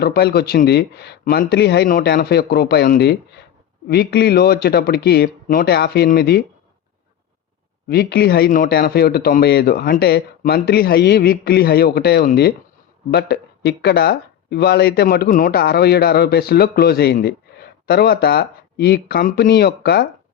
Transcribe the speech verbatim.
రూపాయలకి వచ్చింది. Monthly high నూట ఎనభై ఒక్క రూపాయి ఉంది. వీక్లీ లో వచ్చేటప్పటికి నూట యాభై ఎనిమిది, వీక్లీ హై నూట ఎనభై ఒకటి తొంభై ఐదు. అంటే మంత్లీ హై వీక్లీ హై ఒకటే ఉంది. బట్ ఇక్కడ ఇవాళ అయితే మటుకు నూట అరవై ఏడు అరవై పైసల్లో క్లోజ్ అయింది. తర్వాత ఈ కంపెనీ యొక్క